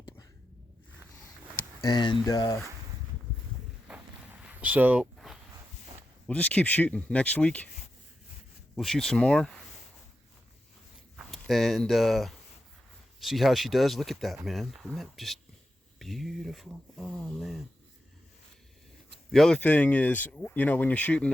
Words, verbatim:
And uh, so we'll just keep shooting. Next week we'll shoot some more and uh, see how she does. Look at that, man. Isn't that just beautiful? Oh, man. The other thing is, you know, when you're shooting